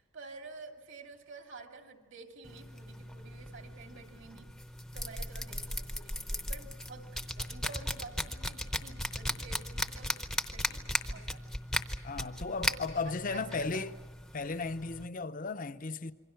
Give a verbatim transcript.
पर फिर उसके बाद हार कर देख ही ली पूरी की पूरी, सारी फ्रेंड बैठी हुई थी तो मैंने चलो देख ली, पर बहुत इनको बात हाँ। तो अब अब अब जैसे है ना, पहले पहले नाइन्टीज़ में क्या होता था, नाइन्टीज़ की